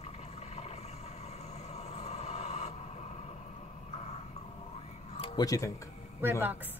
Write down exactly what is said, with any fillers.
What do you think? Red box.